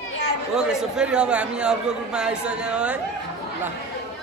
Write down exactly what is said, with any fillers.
okay so फेरि अब हामी अर्को ग्रुपमा आइसक्यौँ है ल